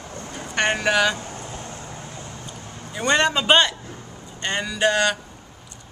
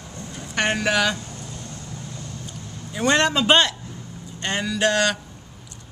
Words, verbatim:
and uh, it went up my butt, and uh,